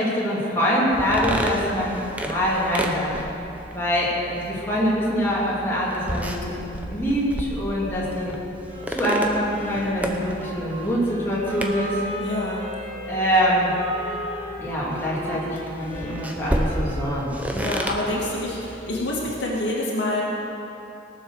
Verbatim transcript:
Rechte und Freund habe ich das dann total rein. Weil die Freunde wissen ja auf eine Art, dass man sich liebt und dass die zu einem kommen können, wenn es wirklich eine Notsituation ist. Ja. Ähm, ja, und gleichzeitig kann ich immer für alles so sorgen. Ja, aber denkst du, ich, ich muss mich dann jedes Mal